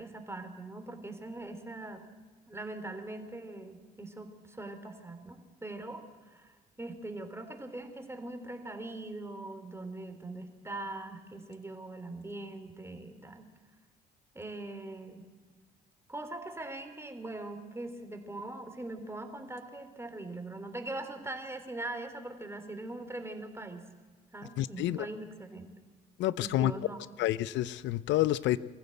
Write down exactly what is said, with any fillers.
esa parte, ¿no? Porque esa, esa, lamentablemente eso suele pasar, ¿no? Pero este, yo creo que tú tienes que ser muy precavido, dónde, dónde estás, qué sé yo, el ambiente y tal. Eh, cosas que se ven que, bueno, que si, te pongo, si me pongo a contarte es terrible, pero no te quiero asustar ni decir nada de eso porque Brasil es un tremendo país, ¿sabes? Es Sí, un no, país excelente. no, pues Y como en yo todos los no. países, en todos los países